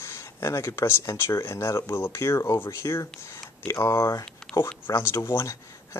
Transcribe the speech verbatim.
and I could press enter and that will appear over here. The R, oh, rounds to one.